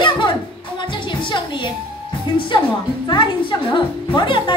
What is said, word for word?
结婚，我这欣赏你的，欣赏我，知影欣赏就好，无你